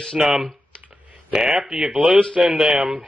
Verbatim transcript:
Now after you've loosened them